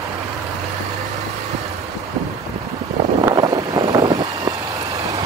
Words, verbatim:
(no speech)